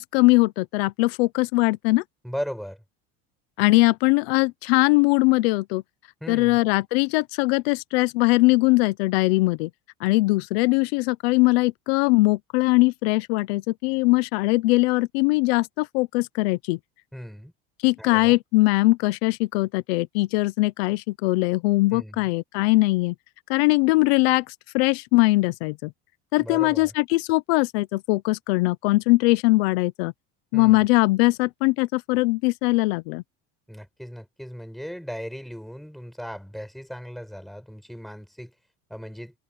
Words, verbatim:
कमी होतं, तर आपलं फोकस वाढतं ना बरोबर. आणि आपण अ, छान मूडमध्ये होतो. तर हं. अ, रात्रीच्याच सगळं ते स्ट्रेस बाहेर निघून जायचं डायरीमध्ये आणि दुसऱ्या दिवशी सकाळी मला इतकं मोकळं आणि फ्रेश वाटायचं, की मग शाळेत गेल्यावरती मी जास्त फोकस करायची, हं. की अरे वाह! काय मॅम कशा शिकवतात आहे, टीचर्सने काय शिकवलंय, होमवर्क हं. काय आहे, काय नाहीये. कारण एकदम रिलॅक्स्ड, फ्रेश माइंड असायचं. तर ते बरोबर. माझ्यासाठी सोपं असायचं फोकस करणं, कॉन्सन्ट्रेशन वाढायचं. मग हं. माझ्या अभ्यासात पण त्याचा फरक दिसायला लागला. नक्कीच, नक्कीच. म्हणजे डायरी लिहून तुमचा अभ्यासही चांगला झाला. तुमची मानसिक अ, म्हणजे